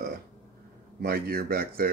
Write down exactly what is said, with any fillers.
uh, my gear back there.